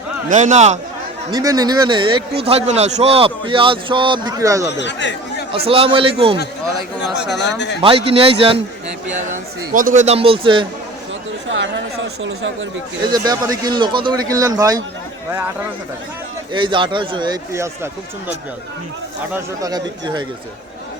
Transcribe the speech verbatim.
নেয় না, নিবেন না নিবেন একটু থাকবে না, সব পেঁয়াজ সব বিক্রি হয়ে যাবে। আসসালামু আলাইকুম। ওয়ালাইকুম আসসালাম। ভাই কি নিয়ে আইছেন? হ্যাঁ পেঁয়াজ আনছি। কত করে দাম বলছে? সতেরোশো আঠারোশো ষোলোশো করে বিক্রি। এই যে ব্যাপারী কিনলো, কত করে কিনলেন ভাই? ভাই আঠারোশো টাকা। এই যে আঠারোশো, এই পেঁয়াজটা খুব সুন্দর পেঁয়াজ, আঠারোশো টাকা বিক্রি হয়ে গেছে।